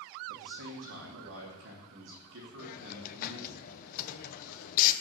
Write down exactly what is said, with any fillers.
At the same time, arrived Captains Gifford and